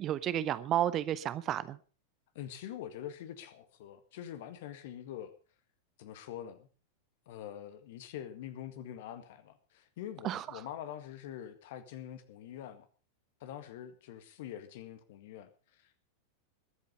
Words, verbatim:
有这个养猫的一个想法呢？嗯，其实我觉得是一个巧合，就是完全是一个怎么说呢？呃，一切命中注定的安排吧。因为我我妈妈当时是她经营宠物医院嘛，她当时就是副业是经营宠物医院，